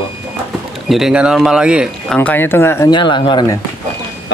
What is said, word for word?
Jadi nggak normal lagi, angkanya tuh nggak nyala kemarin ya?